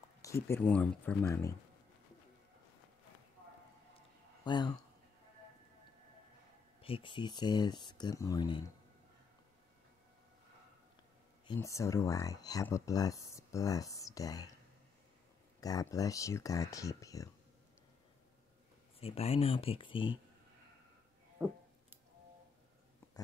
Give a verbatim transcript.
Keep it warm for Mommy. Well, Pixie says good morning. And so do I. Have a blessed, blessed day. God bless you. God keep you. Say bye now, Pixie.